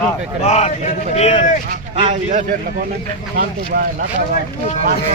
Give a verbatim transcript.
Shantubhai